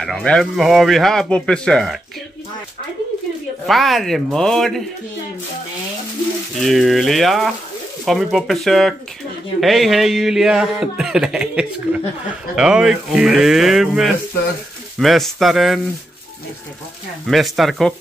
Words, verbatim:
Vem har vi här på besök? Farmor. Julia kommer på besök. Hej hej Julia. Nej, skojar. Ja, Kim. Mästaren. Mästarkocken.